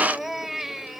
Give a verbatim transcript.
(no speech)